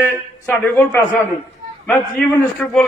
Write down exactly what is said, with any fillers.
ਸਾਡੇ ਕੋਲ ਪੈਸਾ ਨਹੀਂ। ਮੈਂ ਚੀਫ ਮਿਨਿਸਟਰ ਕੋਲ